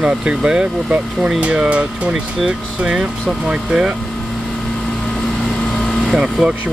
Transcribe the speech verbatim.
Not too bad. We're about twenty, uh, twenty-six amps, something like that. Kind of fluctuates.